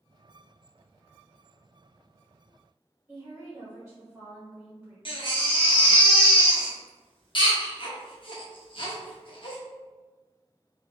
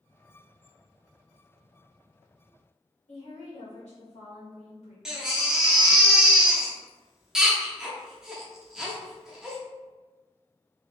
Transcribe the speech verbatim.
He hurried over to the fallen green bridge.